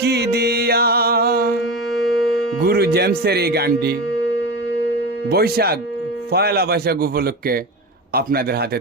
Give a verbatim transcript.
কি দিয়া গুরু জেমসের এই গানটি বৈশাখ পয়লা বৈশাখ উপলক্ষে আপনাদের হাতে